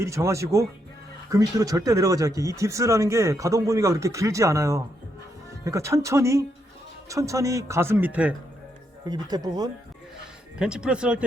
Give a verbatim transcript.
미리 정하시고 그 밑으로 절대 내려가지 않게. 이 딥스라는 게 가동 범위가 그렇게 길지 않아요. 그러니까 천천히 천천히 가슴 밑에, 여기 밑에 부분 벤치프레스를 할 때